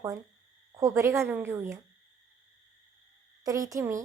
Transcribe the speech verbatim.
आपण खोबरे घालून घेऊया. तर इथे मी